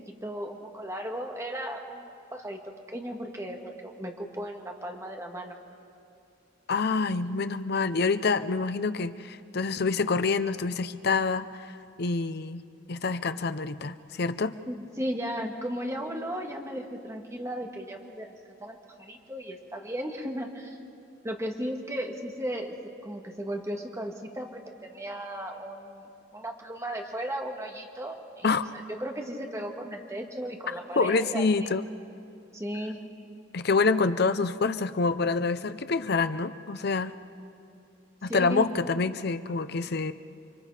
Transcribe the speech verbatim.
Poquito un poco largo, era un pajarito pequeño porque porque me cupo en la palma de la mano. Ay, menos mal. Y ahorita me imagino que entonces estuviste corriendo, estuviste agitada y estás descansando ahorita, ¿cierto? Sí, ya, como ya voló, ya me dejé tranquila de que ya pude rescatar al pajarito y está bien. Lo que sí es que sí se, se- como que se golpeó su cabecita porque tenía un- una pluma de fuera, un hoyito, y o sea, yo creo que sí se pegó con el techo y con la pared y Pobrecito. así. Sí, Es que vuelan con todas sus fuerzas como para atravesar. ¿Qué pensarán, no? O sea, hasta la mosca sí. también se, como que se